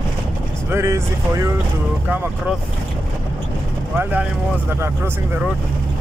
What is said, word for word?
it's very easy for you to come across wild animals that are crossing the road.